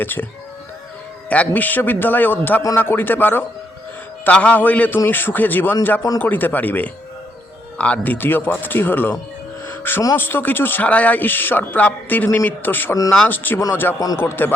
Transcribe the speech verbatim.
এক বিশ্ববিদ্যালয়ে অধ্যাপনা করিতে পারো, তাহা হইলে তুমি সুখে জীবনযাপন করিতে পারিবে। আর দ্বিতীয় পথটি হল সমস্ত কিছু ছাড়াইয়া ঈশ্বর প্রাপ্তির নিমিত্ত সন্ন্যাস জীবনযাপন করতে